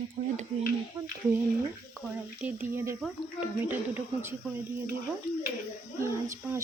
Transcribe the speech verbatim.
করে ধুয়ে নেব। ধুয়ে নিয়ে কড়াইতে দিয়ে দেব, টমেটো দুটো কুচি করে দিয়ে দেব, পেঁয়াজ পাঁচ